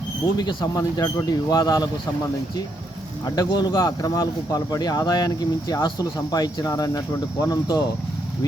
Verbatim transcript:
భూమికి సంబంధించినటువంటి వివాదాలకు సంబంధించి అడ్డగోలుగా అక్రమాలకు పాల్పడి ఆదాయానికి మించి ఆస్తులు సంపాదించినారన్నటువంటి కోణంతో